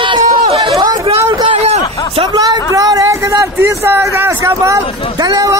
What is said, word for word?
Ground का supply ground एक हजार तीस का इसका माल धन्यवाद।